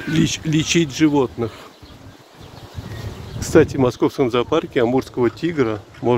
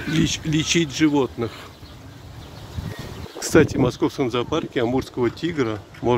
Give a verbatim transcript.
леч, лечить животных. Кстати, в Московском зоопарке амурского тигра можно